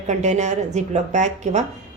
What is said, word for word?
container, Ziploc bag किंवा